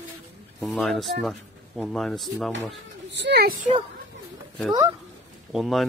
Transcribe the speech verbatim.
Onun aynısından. Onun aynısından var. Şurası şu. Evet. Bu. Onun aynı